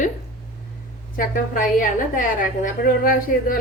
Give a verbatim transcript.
ചക്ക ഫ്രൈ ആണ് തയ്യാറാക്കുന്നത്. അപ്പോൾ ഒരു പ്രാവശ്യം ഇതുപോലെ